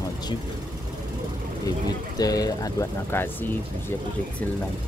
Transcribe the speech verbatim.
en dupe. Et but euh, à droite dans le casier, plusieurs projectiles dans